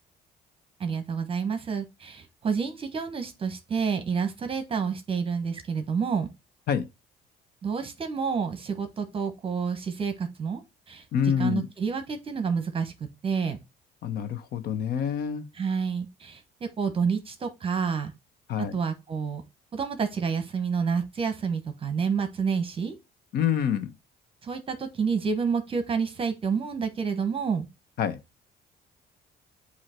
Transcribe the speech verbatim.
ありがとうございます。個人事業主としてイラストレーターをしているんですけれども、はい。どうしても仕事とこう私生活のう時間のん。切り分けっていうのが難しくって、あ、なるほどね。はい。で、こう土日とか、あはい。とはこう子供たちが休みの夏休みとか年末年始、うん。そういった時に自分も休暇にしたいって思うんだけれども、はい。